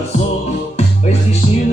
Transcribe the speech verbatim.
сон.